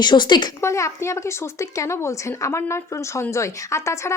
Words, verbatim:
স্বস্তিক বলে, আপনি আমাকে স্বস্তিক কেন বলছেন? আমার নাম সঞ্জয়, আর তাছাড়া